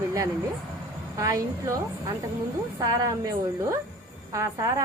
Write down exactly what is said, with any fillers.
వెళ్ళానండి. ఆ ఇంట్లో అంతకుముందు సారా అమ్మేవాళ్ళు. ఆ సారా